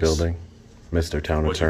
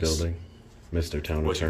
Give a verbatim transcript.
building. Mister Town Attorney.